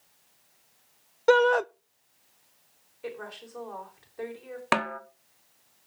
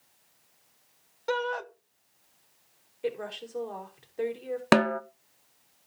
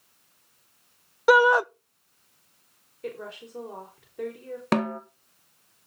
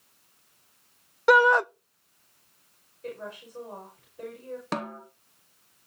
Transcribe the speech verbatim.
It rushes aloft, thirty or